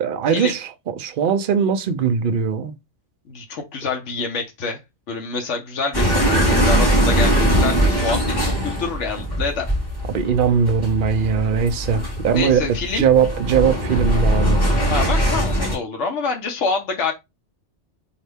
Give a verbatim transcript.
Ayrıca Yine so- soğan seni nasıl güldürüyor? çok güzel bir yemekte böyle mesela güzel bir patatesin arasında gelmiş güzel bir soğan beni çok güldürür yani mutlu eder. Abi inanmıyorum ben ya, neyse. Ama Neyse evet, film cevap cevap film abi. ha, ben tam mutlu olur ama bence soğan da gayet